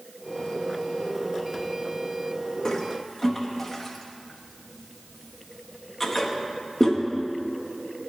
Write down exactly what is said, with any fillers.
(no speech)